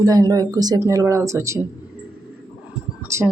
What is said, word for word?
లైన్లో ఎక్కువసేపు నిలబడాల్సి వచ్చింది.